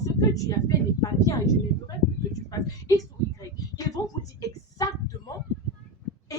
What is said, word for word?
ce que tu as fait n'est pas bien et je n'aimerais plus que tu fasses X ou Y. Ils vont vous dire exactement et